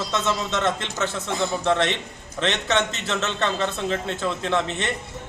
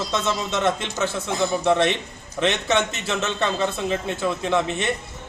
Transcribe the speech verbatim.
स्वतः जबाबदार राहतील, प्रशासन जबाबदार राहील। रयत क्रांती जनरल कामगार संघटनेच्या वतीनं आम्ही हे